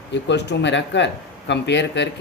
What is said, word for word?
equals to में रखकर compare करके